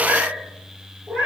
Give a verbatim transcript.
(no speech)